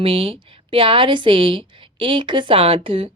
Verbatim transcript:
में प्यार से एक साथ